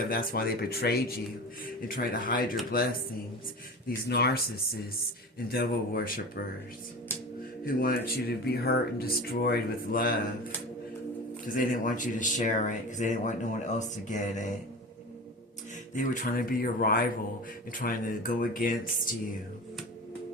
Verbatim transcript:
That's why they betrayed you and tried to hide your blessings. These narcissists and devil worshippers who wanted you to be hurt and destroyed with love because they didn't want you to share it, because they didn't want no one else to get it. They were trying to be your rival and trying to go against you.